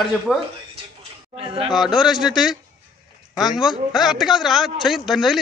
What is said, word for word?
చెప్పు డోర్ వేసినట్టు అట్ట కాదురా చెయ్యి దాన్ని